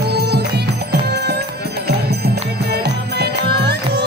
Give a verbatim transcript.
(no speech)